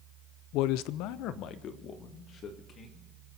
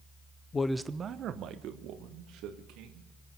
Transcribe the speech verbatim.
"What is the matter, my good woman?" said the king.